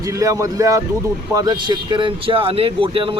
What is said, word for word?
जिल्ह्यामधल्या दूध उत्पादक शेतकऱ्यांच्या अनेक गोट्यांमध्ये